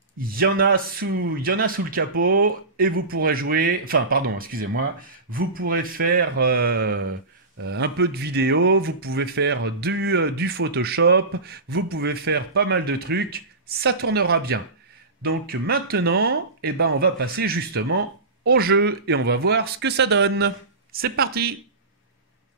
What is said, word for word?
Il y en a sous, il y en a sous le capot et vous pourrez jouer, enfin pardon, excusez-moi, vous pourrez faire euh, un peu de vidéo, vous pouvez faire du, euh, du Photoshop, vous pouvez faire pas mal de trucs, ça tournera bien. Donc maintenant, eh ben, on va passer justement au jeu et on va voir ce que ça donne. C'est parti!